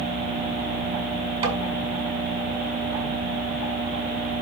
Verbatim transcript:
(no speech)